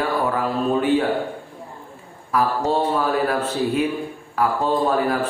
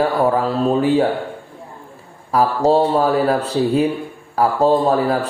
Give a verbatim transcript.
orang mulia. Aqama li nafsihi aqama li nafsihi